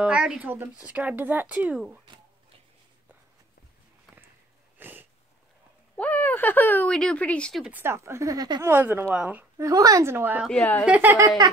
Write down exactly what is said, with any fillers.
I already told them. Subscribe to that too. Whoa, we do pretty stupid stuff. Once in a while. Once in a while. Yeah, it's like...